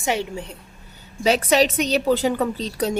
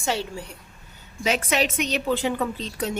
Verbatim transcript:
Side में है। Back side से ये पोर्शन कंप्लीट करने